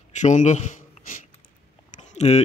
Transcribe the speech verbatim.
Şu anda e,